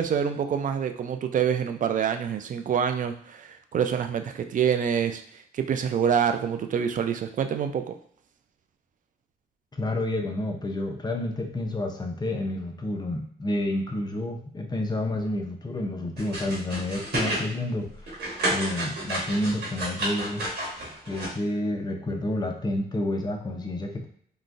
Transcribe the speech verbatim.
saber un poco más de cómo tú te ves en un par de años, en cinco años, cuáles son las metas que tienes, qué piensas lograr, cómo tú te visualizas. Cuéntame un poco. Claro, Diego, no, pues yo realmente pienso bastante en mi futuro. Eh, incluso he pensado más en mi futuro en los últimos años. A medida que va creciendo, eh, va teniendo como ese, ese recuerdo latente o esa conciencia que